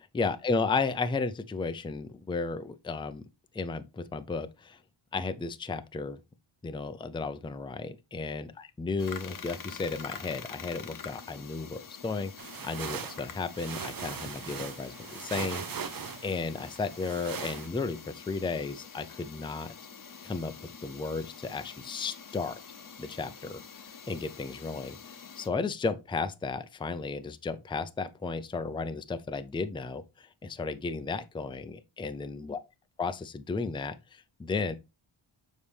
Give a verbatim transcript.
Yeah, you know, I I had a situation where, um, in my with my book, I had this chapter, you know, uh, that I was gonna write, and I knew, like like you said, in my head, I had it worked out. I knew where it was going. I knew what was gonna happen. I kinda had an idea what everybody's gonna be saying, and I sat there and literally for three days, I could not come up with the words to actually start the chapter and get things rolling. So I just jumped past that finally. I just jumped past that point, started writing the stuff that I did know, and started getting that going. And then what process of doing that, then